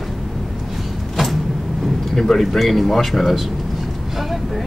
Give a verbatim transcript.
Anybody bring any marshmallows?